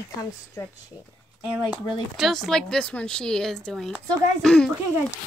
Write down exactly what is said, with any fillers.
become stretchy and like really just like this one she is doing. So guys, okay guys,